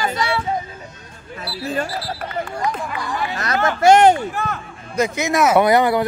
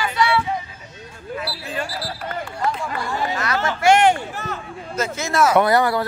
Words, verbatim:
Decina. ¿Cómo se llama? ¿Cómo se llama?